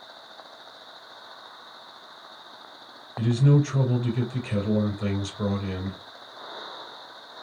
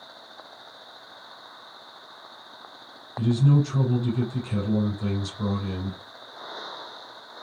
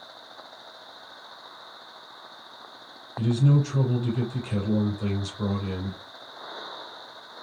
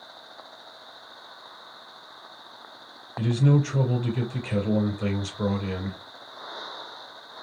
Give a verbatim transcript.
It is no trouble to get the kettle and things brought in.